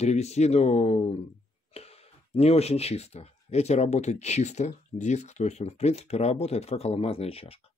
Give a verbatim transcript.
древесину не очень чисто. Эти работают чисто, диск, то есть он в принципе работает как алмазная чашка.